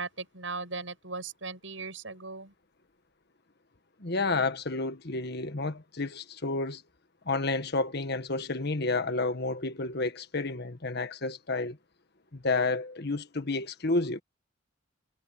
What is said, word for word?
dramatic now than it was twenty years ago. Yeah, absolutely. You know, thrift stores, online shopping, and social media allow more people to experiment and access style that used to be exclusive.